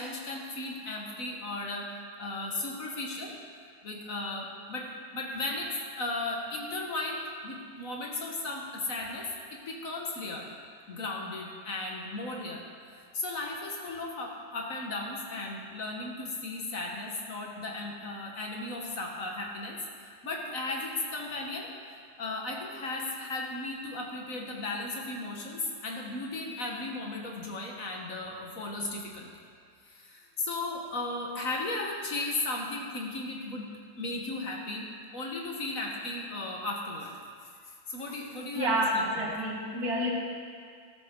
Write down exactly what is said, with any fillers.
which can feel empty or uh, superficial, with, uh, but but when it's uh, intertwined with moments of some sadness, it becomes layered, grounded, and more layered. So life is full of up, up and downs, and learning to see sadness not the uh, enemy of some, uh, happiness, but as its companion, uh, I think has helped me to appreciate the balance of emotions and the beauty in every moment of joy and uh, follows difficulty. So, uh, have you ever chased something thinking it would make you happy, only to feel empty uh, afterward? So, what do you, what do you have to Yeah, say? exactly. We are